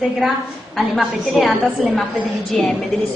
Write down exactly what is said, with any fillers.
Integra alle mappe teleATLAS le mappe dell'I G M, delle